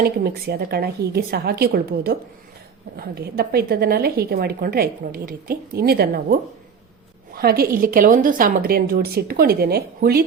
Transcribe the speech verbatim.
Organic mixie ಆದ ಕಾರಣ ಹೀಗೆ ಸಹ ಹಾಕಿಕೊಳ್ಬೋದು. ಹಾಗೆ ದಪ್ಪ ಇದ್ದದನ್ನೆಲ್ಲ ಹೀಗೆ ಮಾಡಿಕೊಂಡ್ರೆ ಆಯ್ತು ನೋಡಿ ಈ ರೀತಿ. ಇನ್ನಿದನ್ನು ನಾವು ಹಾಗೆ ಇಲ್ಲಿ ಕೆಲವೊಂದು ಸಾಮಗ್ರಿಯನ್ನು ಜೋಡಿಸಿ ಇಟ್ಟುಕೊಂಡಿದ್ದೇನೆ. ಹುಳಿ